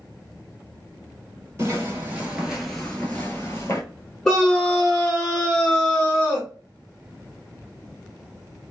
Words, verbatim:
(no speech)